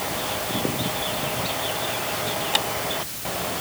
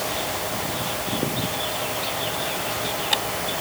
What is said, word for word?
(no speech)